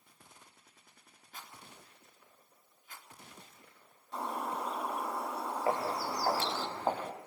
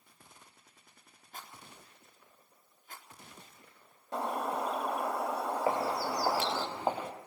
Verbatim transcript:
(no speech)